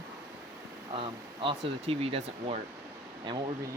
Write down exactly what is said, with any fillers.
Um, also, the T V doesn't work. And what we're going to